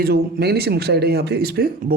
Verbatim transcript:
जो magnesium oxide है यहाँ पे इस पे